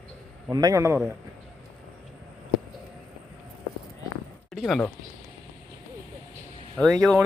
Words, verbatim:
ഉണ്ടെങ്കിൽ ഉണ്ടെന്ന് പറയാം. പിടിക്കുന്നുണ്ടോ? അത് എനിക്ക് തോന്നി.